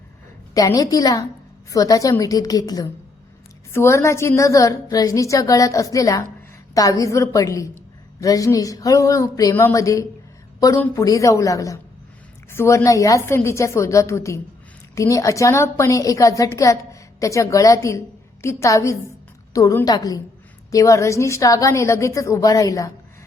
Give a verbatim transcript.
त्याने तिला स्वतःच्या मिठीत घेतलं. सुवर्णाची नजर रजनीशच्या गळ्यात असलेल्या तावीजवर पडली. रजनीश हळूहळू प्रेमामध्ये पडून पुढे जाऊ लागला. सुवर्णा याच संधीच्या शोधात होती. तिने अचानकपणे एका झटक्यात त्याच्या गळ्यातील ती तावीज तोडून टाकली. तेव्हा रजनीश रागाने लगेचच उभा राहिला